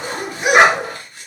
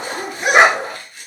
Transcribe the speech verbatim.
(no speech)